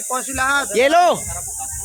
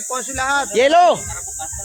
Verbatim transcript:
Yellow.